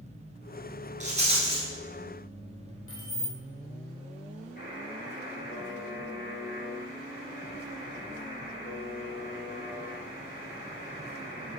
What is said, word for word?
(no speech)